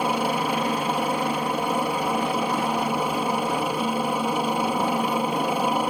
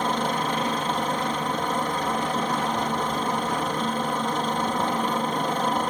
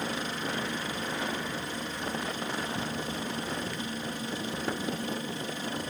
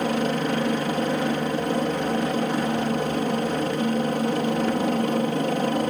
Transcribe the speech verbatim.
(no speech)